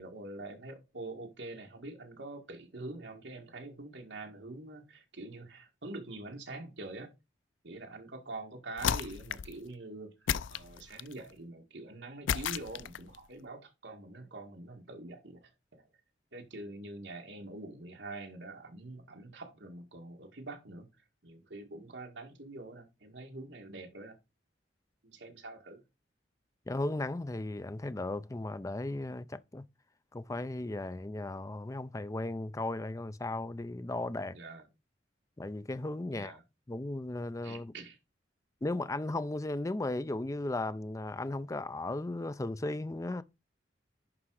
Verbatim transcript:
Ồ, là em thấy ô, ok này, không biết anh có kỹ cái hướng này không, chứ em thấy hướng Tây Nam là hướng ờ, kiểu như hứng được nhiều ánh sáng mặt trời á, nghĩa là anh có con có cái gì á mà kiểu như ờ, sáng dậy mà kiểu ánh nắng nó chiếu vô mình cũng khỏi báo thức con mình, nó con mình nó tự dậy nè. Cái trừ như nhà em ở quận mười hai rồi đã ẩm ẩm thấp rồi mà còn ở phía Bắc nữa, nhiều khi cũng có nắng chiếu vô đó, em thấy hướng này là đẹp rồi đó, em xem sao thử. Nếu hướng nắng thì anh thấy được, nhưng mà để ờ, chắc cũng phải về nhờ mấy ông thầy quen coi lại coi sao đi đo đạc, Dạ. tại vì cái hướng nhà Dạ. cũng ờ, ờ, nếu mà anh không nếu mà ví dụ như là à, anh không có ở thường xuyên á,